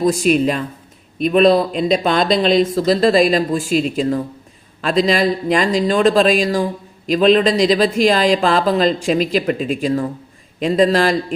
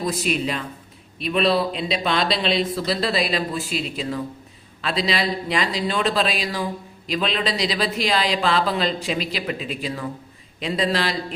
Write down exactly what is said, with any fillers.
പൂശിയില്ല. ഇവളോ എൻ്റെ പാദങ്ങളിൽ സുഗന്ധതൈലം പൂശിയിരിക്കുന്നു. അതിനാൽ ഞാൻ നിന്നോട് പറയുന്നു, ഇവളുടെ നിരവധിയായ പാപങ്ങൾ ക്ഷമിക്കപ്പെട്ടിരിക്കുന്നു. എന്തെന്നാൽ